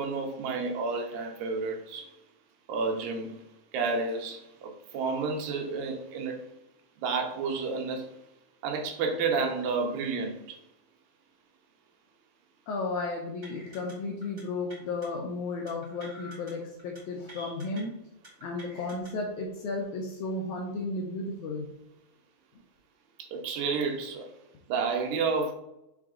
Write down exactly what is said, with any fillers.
One of my all-time favorites, uh, Jim Carrey's uh, performance in, in it that was une- unexpected and uh, brilliant. Oh, I agree. It completely broke the mold of what people expected from him, and the concept itself is so hauntingly beautiful. It's really it's uh, the idea of